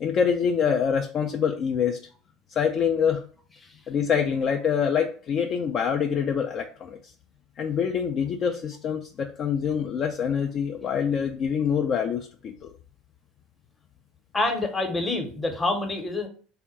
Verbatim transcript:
encouraging uh, responsible e-waste, cycling, uh, recycling, like uh, like creating biodegradable electronics, and building digital systems that consume less energy while uh, giving more values to people. And I believe that harmony isn't